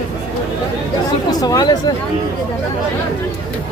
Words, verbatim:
Sir कुछ सवाल है सर?